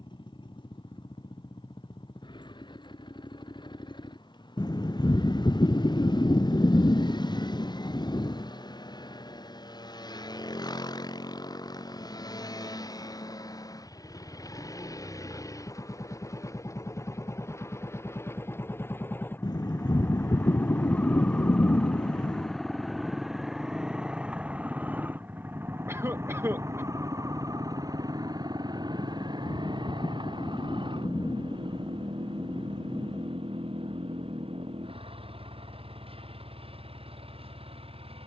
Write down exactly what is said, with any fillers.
(no speech)